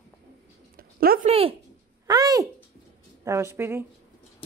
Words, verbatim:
Lovely. Hi. That was Speedy.